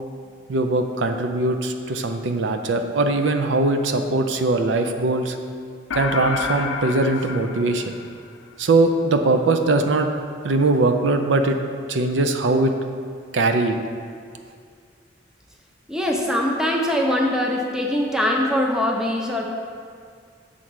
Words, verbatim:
your work contributes to something larger, or even how it supports your life goals, can transform pressure into motivation. So the purpose does not remove workload, but it changes how it carry it. Yes, sometimes I wonder if taking time for hobbies or